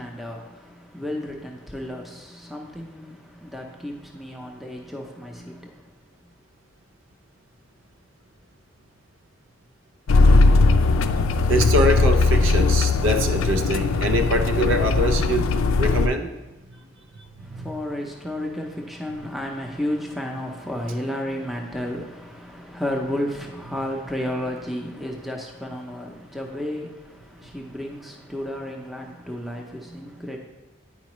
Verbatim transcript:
and uh, well-written thrillers, something that keeps me on the edge of my seat. Historical fictions, that's interesting. Any particular authors you'd recommend? For historical fiction, I'm a huge fan of uh, Hilary Mantel. Her Wolf Hall trilogy is just phenomenal. The way she brings Tudor England to life is incredible.